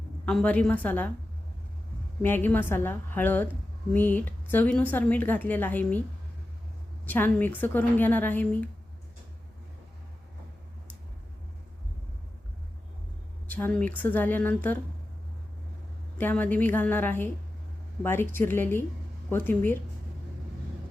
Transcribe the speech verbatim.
अंबारी मसाला, Maggi मसाला, हळद, मीठ, चवीनुसार मीठ घातलेलं आहे मी. छान मिक्स करून घेणार आहे मी. छान मिक्स झाल्यानंतर त्यामध्ये मी घालणार आहे बारीक चिरलेली कोथिंबीर.